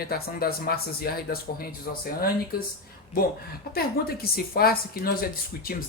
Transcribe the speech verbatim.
movimentação das massas de ar e das correntes oceânicas. Bom, a pergunta que se faz, que nós já discutimos